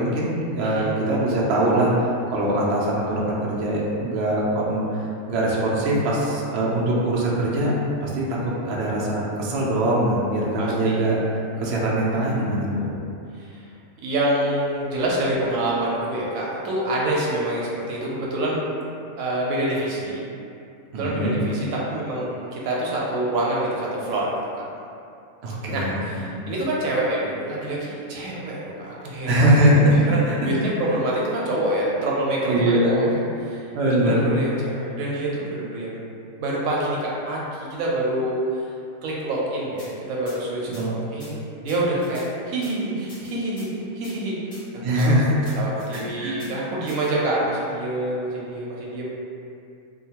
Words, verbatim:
Mungkin, eee, kita bisa tahulah kalau atasan atau rekan kerja nggak kon nggak responsif pas, eee, untuk urusan kerja, pasti takut ada rasa kesel dong. Nah, biar kamu Pasti. jaga kesehatan mentalnya gimana tuh? Yang jelas dari pengalamanku ya, Kak, itu ada sih memang yang seperti itu. Kebetulan, eee, beda divisi kebetulan beda Mhm. divisi, tapi memang kita tuh satu ruangan gitu, satu floor gitu, Kak. Nah, Oke. ini tuh kan cewek ya, lagi-lagi cewek loh, Kak, aku heran gitu, heran. Biasanya problematik itu kan cowok ya, trouble maker itu kan Iya, cowok ya. Ini bener. bener-bener yang cewek, dan dia tuh bener-bener yang baru pagi nih, Kak, pagi kita baru klik login ya, kita baru switch ke Mhm. login, dia udah kayak, ketawa-ketawa sendiri, dan aku diem aja, Kak, masih diem masih diem masih diem.